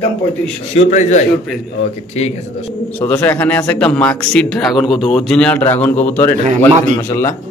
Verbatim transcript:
দাম পঁয়ত্রিশশো sure price ভাই শিওর প্রাইস ওকে ঠিক আছে দর্শক সো দর্শক এখানে আছে একটা মাক্সি ড্রাগন কবুতর অরিজিনাল ড্রাগন কবুতর এটা কোয়ালিটি মাশাআল্লাহ